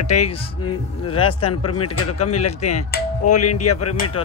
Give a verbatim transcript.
tax Rajasthan permit के तो कम ही लगते हैं, ऑल इंडिया परमिट